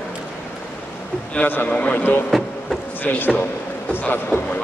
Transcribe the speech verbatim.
皆さんの思いと選手とスタッフの思い